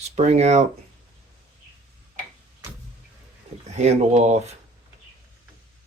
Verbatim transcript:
spring out, take the handle off.